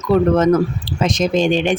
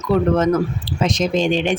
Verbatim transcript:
കൊണ്ടുവന്നു. പക്ഷേ പേദയുടെ